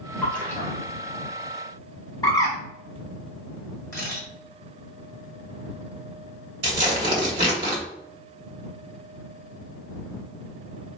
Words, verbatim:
(no speech)